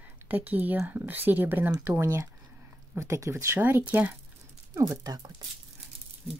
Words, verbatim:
такие в серебряном тоне. Вот такие вот шарики. Ну, вот так вот.